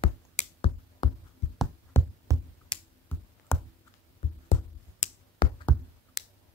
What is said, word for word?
(no speech)